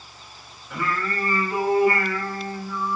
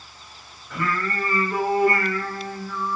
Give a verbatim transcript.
(no speech)